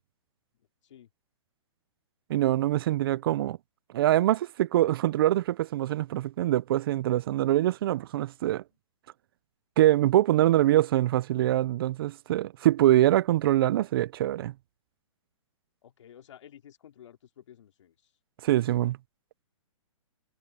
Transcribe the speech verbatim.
Sí. Y no, no me sentiría cómodo. Eh, Además, este, co- controlar tus propias emociones perfectamente puede ser interesante. En realidad, yo soy una persona este, que me puedo poner nervioso en facilidad. Entonces, este, si pudiera controlarla, sería chévere. Ok, o sea, eliges controlar tus propias emociones. Sí, Simón.